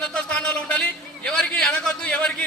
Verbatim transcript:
స్థానంలో ఉండాలి, ఎవరికి అడగొద్దు, ఎవరికి